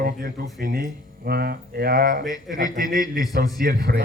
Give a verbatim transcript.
On va bientôt finir. Mais retenez l'essentiel, frère.